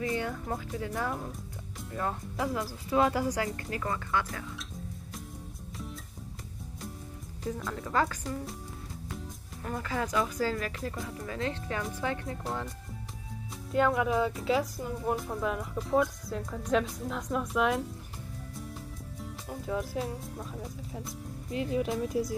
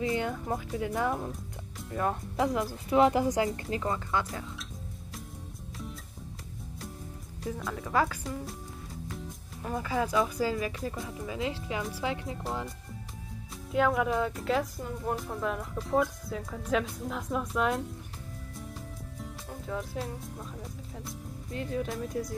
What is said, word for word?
Wie mochte den Namen? Ja, das ist also Stuart, das ist ein Knickor-Krater. Die sind alle gewachsen. Und man kann jetzt auch sehen, wer Knickor hat und wer nicht. Wir haben zwei Knickoren. Die haben gerade gegessen und wurden von beiden noch geputzt. Deswegen könnte sehr bisschen das noch sein. Und ja, deswegen machen wir jetzt ein kleines Video, damit ihr sie